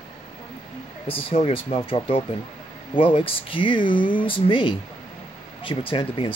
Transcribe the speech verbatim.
Missus Hilliard's mouth dropped open. Well, excuse me. She pretended to be in